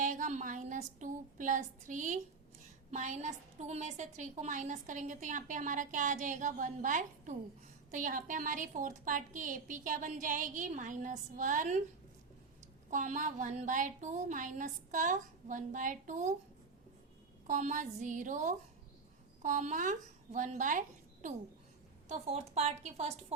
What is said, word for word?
जाएगा minus two plus three, minus two में से थ्री को माइनस करेंगे तो यहाँ पे हमारा क्या आ जाएगा वन बाय टू। तो यहाँ पे हमारी फोर्थ पार्ट की एपी क्या बन जाएगी minus one comma one by two, minus का one by two comma zero comma one by two. तो फोर्थ पार्ट की फर्स्ट